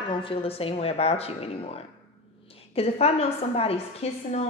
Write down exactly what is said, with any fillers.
going to feel the same way about you anymore. Because if I know somebody's kissing on